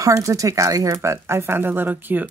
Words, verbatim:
hard to take out of here, but I found a little cute